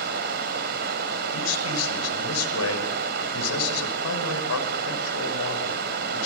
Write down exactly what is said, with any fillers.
Each species in this way possesses a primary architectural model